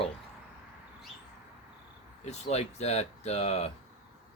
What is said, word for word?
It's like that uh,